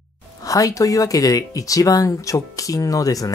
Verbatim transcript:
はい、というわけで、一番直近のですね、